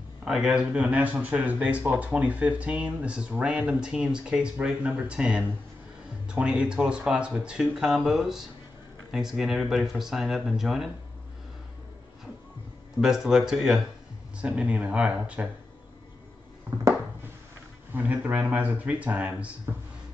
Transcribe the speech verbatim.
Alright guys, we're doing National Treasures Baseball twenty fifteen. This is random teams case break number ten. twenty-eight total spots with two combos. Thanks again everybody for signing up and joining. Best of luck to you. Sent me an email. Alright, I'll check. I'm going to hit the randomizer three times.